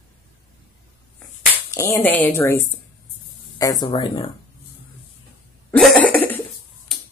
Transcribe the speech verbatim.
And the address as of right now.